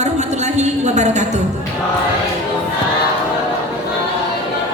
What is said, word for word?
warahmatullahi wabarakatuh.